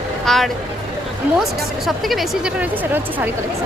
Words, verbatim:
আর most সব থেকে বেশি যেটা রয়েছে সেটা হচ্ছে শাড়ি কালেকশন।